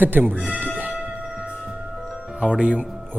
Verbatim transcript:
തെറ്റമ്പുള്ളിക്ക് അവിടെയും